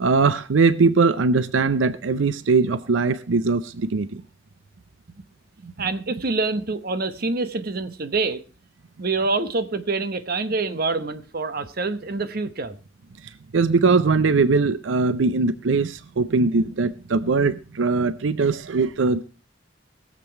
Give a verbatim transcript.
uh, where people understand that every stage of life deserves dignity. And if we learn to honor senior citizens today, we are also preparing a kinder environment for ourselves in the future. Yes, because one day we will uh, be in the place hoping th- that the world uh, treat us with uh,